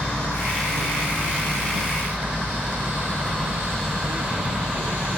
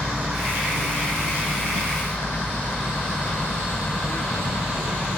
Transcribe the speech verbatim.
(no speech)